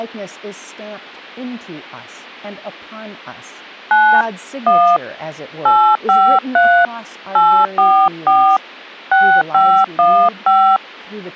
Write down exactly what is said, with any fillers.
likeness is stamped into us and upon us. God's signature, as it were, is written across our very beings, through the lives we lead, through the